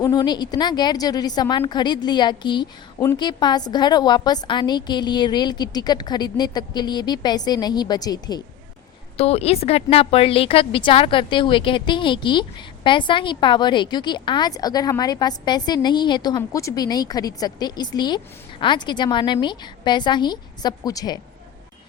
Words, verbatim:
उन्होंने इतना गैर जरूरी सामान खरीद लिया कि उनके पास घर वापस आने के लिए रेल की टिकट खरीदने तक के लिए भी पैसे नहीं बचे थे। तो इस घटना पर लेखक विचार करते हुए कहते हैं कि पैसा ही पावर है, क्योंकि आज अगर हमारे पास पैसे नहीं है तो हम कुछ भी नहीं खरीद सकते। इसलिए आज के ज़माने में पैसा ही सब कुछ है।